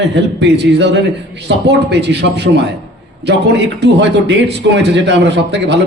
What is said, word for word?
Help পেয়েছি, ধরনের support পেয়েছি সব সময়। যখন একটু হয়তো ডেটস কমেছে, যেটা আমরা সব থেকে ভালো